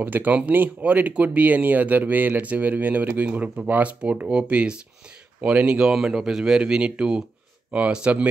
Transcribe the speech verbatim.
of the company, or it could be any other way. Let's say where whenever you're going to passport office or any government office where we need to uh, submit